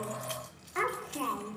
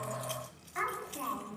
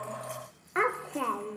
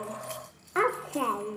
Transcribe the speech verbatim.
Ok.